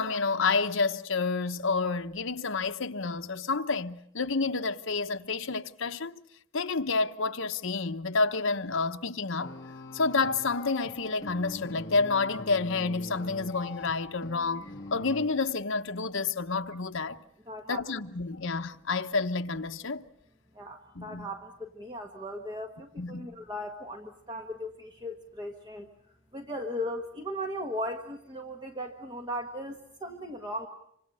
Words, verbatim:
you know, eye gestures or giving some eye signals or something, looking into their face and facial expressions, they can get what you're saying without even uh, speaking up. So that's something I feel like understood. Like they're nodding their head if something is going right or wrong, or giving you the signal to do this or not to do that. That That's happens. something, yeah, I felt like understood. Yeah, that happens with me as well. There are few people in your life who understand with your facial expression, with your looks. Even when your voice is low, they get to know that there is something wrong.